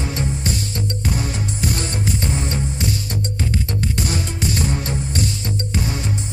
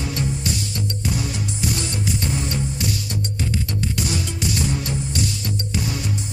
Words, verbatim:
(no speech)